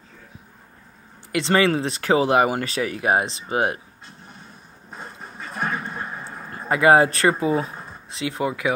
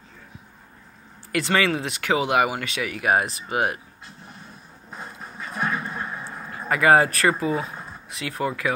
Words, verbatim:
it's mainly this kill that I want to show you guys, but I got a triple C four kill.